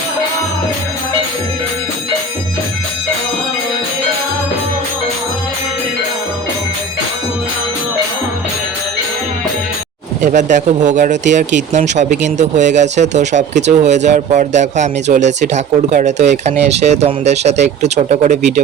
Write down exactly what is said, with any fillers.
এবার দেখো ভোগ আরতি আর কীর্তন সবই কিন্তু হয়ে গেছে। তো সব কিছু হয়ে যাওয়ার পর দেখো আমি চলেছি ঠাকুর ঘরে। তো এখানে এসে তোমাদের সাথে একটু ছোট করে ভিডিও